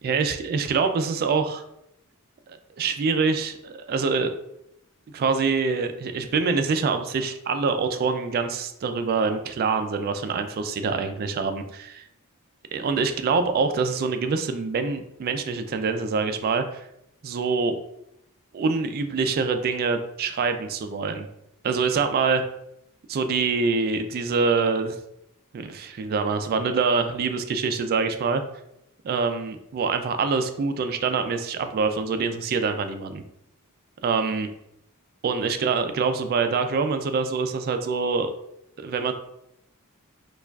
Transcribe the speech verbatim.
Ja, ich ich glaube, es ist auch, äh, schwierig, also, äh, quasi ich ich bin mir nicht sicher, ob sich alle Autoren ganz darüber im Klaren sind, was für 'n Einfluss sie da eigentlich haben. Äh, und ich glaube auch, dass es so 'ne gewisse men menschliche Tendenz ist, sage ich mal, so unüblichere Dinge schreiben zu wollen. Also, ich sage mal, so die diese, wie sagen wir das, Vanilla-Liebesgeschichte, sage ich mal, ähm, wo einfach alles gut und standardmäßig abläuft und so, die interessiert einfach niemanden. Ähm, und ich gla glaube, so bei Dark Romance oder so ist das halt so, wenn man